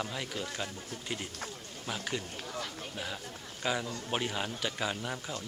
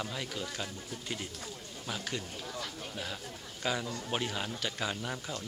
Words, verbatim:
ทำให้เกิดการบุกรุกที่ดินมากขึ้นนะฮะการบริหารจัดการน้ำเข้า